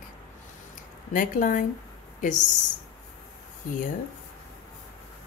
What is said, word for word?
Neckline is here,